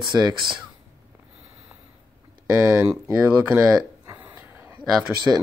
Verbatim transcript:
six, and you're looking at, after sitting